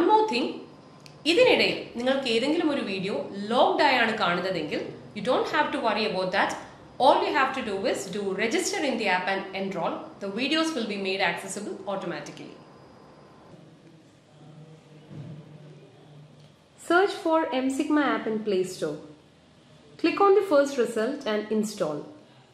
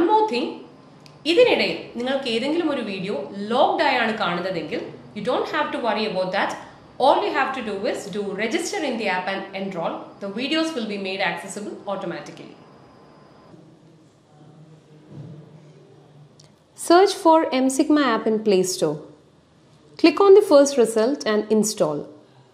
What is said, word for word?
more thing, ഇതിനിടയിൽ നിങ്ങൾക്ക് ഏതെങ്കിലും ഒരു വീഡിയോ ലോക്ക്ഡ് ആയാണ് കാണുന്നതെങ്കിൽ you don't have to worry about that. All you have to do is do register in the app and enroll. The videos will be made accessible automatically. Search for M Sigma app in Play Store. Click on the first result and install.